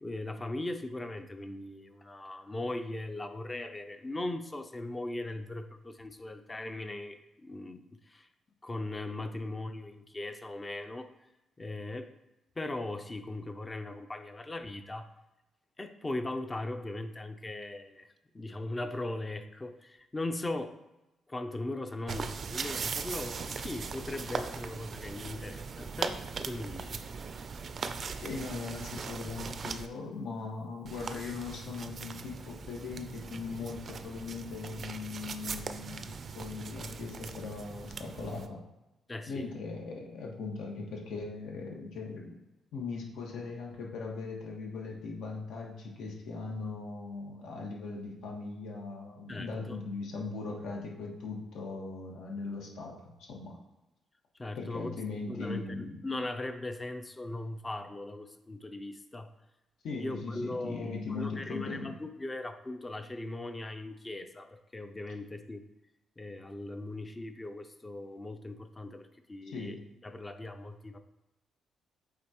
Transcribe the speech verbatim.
Eh, la famiglia sicuramente, quindi una moglie la vorrei avere. Non so se moglie nel vero e proprio senso del termine, mh, con matrimonio in chiesa o meno, eh, però sì, comunque vorrei una compagna per la vita e poi valutare ovviamente anche, diciamo, una prole, ecco. Non so quanto numerosa, non numerosa, però sì, potrebbe essere una cosa che mi interessa. Te, tu mi dici? Sì, no, ragazzi, sicuramente io, ma guarda, io non sono un tipo credente, quindi molto probabilmente con la chiesa sarà ostacolata. Eh sì, Mentre appunto anche perché cioè, mi sposerei anche per avere tra virgolette i vantaggi che si hanno a livello di famiglia dal punto certo, di vista burocratico e tutto eh, nello Stato, insomma, certo, perché ma questo altrimenti assolutamente mh, non avrebbe senso non farlo da questo punto di vista. sì, Io sì, sì, ti quello, eviti quello molti che rimaneva a problemi. dubbio era appunto la cerimonia in chiesa, perché ovviamente sì, eh, al municipio questo è molto importante perché ti Sì. apre la via a molti